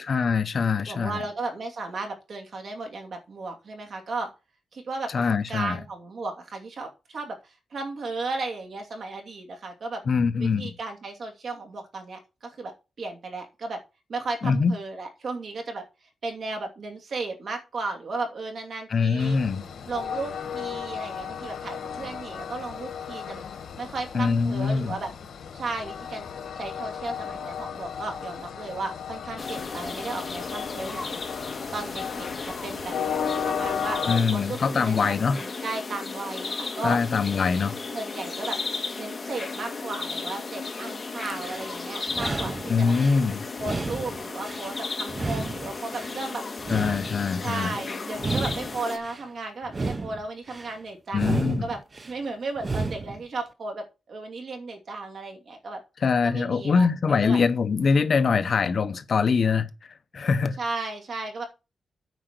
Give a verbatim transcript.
ใช่หมวกว่าเราๆๆก็แบบไม่สามารถแบบเตือนเขาได้หมดอย่างแบบหมวกใช่ไหมคะก็คิดว่าแบบใประสบช่การณ์ของๆหมวกอะค่ะที่ชอบชอบแบบพร่ำเพ้ออะไรอย่างเงี้ยสมัยอดีตอะค่ะก็แบบอืวิมธีๆการใช้ social ของหมวกตอนเนี้ยก็คือแบบเปลี่ยนไปแล้วก็แบบไม่ค่อยพอือฮึร่ำเพ้อแล้วช่วงนี้ก็จะแบบเป็นแนวแบบเน้นเสพมากกว่าหรือว่าแบบเออนานๆอืทีมลงรูปทีอะไรอย่างเงี้ยบางทีแบบถ่ายกับเพื่อนอีกก็ลงรูปทีแต่ไม่ค่อยพอืร่ำเพ้อหรือว่าแบมบใช่วิธีการใช้ social สมัยเนี้ยของหมวกก็ยอมรับเลยว่าค่อนข้างเปลี่ยนไปไม่ได้ออกแนวพร่ำเพ้อเหมือนตอนเด็กๆจะเป็นแบบประมาณว่าอืมคนก็ตามวัยเนาะใช่ตามวัยค่ะก็ใช่ตามวัยเนาะส่วนใหญ่ก็แบบเน้นเสพมากกว่าหรือว่าเสพอ่านข่าวอะไรอย่างเงี้ยมากกว่าที่อืจะแบบมโพสต์รูปหรือว่าโพสต์แบบคำคมหรือว่าโพสต์แบบเรื่องแบบใช่ๆๆเดี๋ยวนี้ก็แบบไม่โพสต์แล้วนะทำงานก็แบบไม่ได้โพสต์แล้ววันนี้ทำงานเหนื่อยจัอืงอะไรอย่างมเงี้ยก็แบบไม่เหมือนไม่เหมือนตอนเด็กแล้วที่ชอบโพสต์แบบเออวันนี้เรียนเหนื่อยจังอะไรอย่างเงี้ยก็แบบใช่ก็ไม่ๆโอ้อุ๊ยมีแล้วสมัยเดี๋ยวก็แบบเรียนผมนิดๆหน่อยๆถ่ายลง Story นะ ใช่ๆก็แบบ